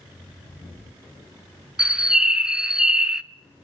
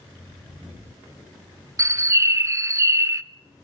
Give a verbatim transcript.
(no speech)